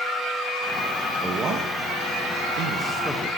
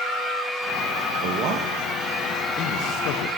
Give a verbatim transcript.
A what? I think it's